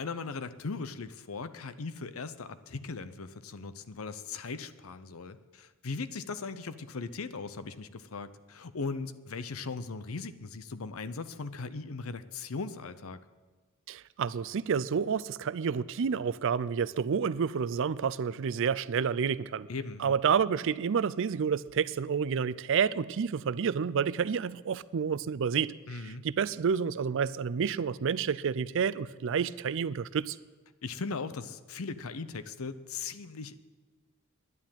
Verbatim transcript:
Einer meiner Redakteure schlägt vor, K I für erste Artikelentwürfe zu nutzen, weil das Zeit sparen soll. Wie wirkt sich das eigentlich auf die Qualität aus, habe ich mich gefragt. Und welche Chancen und Risiken siehst du beim Einsatz von K I im Redaktionsalltag? Also es sieht ja so aus, dass K I Routineaufgaben wie jetzt Rohentwürfe oder Zusammenfassungen natürlich sehr schnell erledigen kann. Eben. Aber dabei besteht immer das Risiko, dass die Texte an Originalität und Tiefe verlieren, weil die K I einfach oft Nuancen übersieht. Mhm. Die beste Lösung ist also meistens eine Mischung aus menschlicher Kreativität und vielleicht K I-Unterstützung. Ich finde auch, dass viele K I-Texte ziemlich